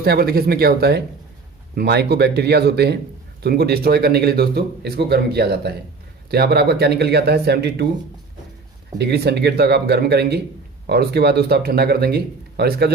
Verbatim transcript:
यहाँ पर देखिए इसमें क्या होता है, माइकोबैक्टीरियाज होते हैं, तो उनको डिस्ट्रॉय करने के लिए दोस्तों इसको गर्म किया जाता है। तो यहाँ पर आपका क्या निकल के आता है, सेवेंटी टू डिग्री सेंटीग्रेड तक आप गर्म करेंगे और उसके बाद दोस्तों आप ठंडा कर देंगे और इसका जो